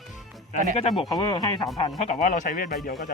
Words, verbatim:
อันนี้ก็จะบวก power ให้ สามพัน เท่ากับว่าเราใช้เวทใบเดียวก็จะ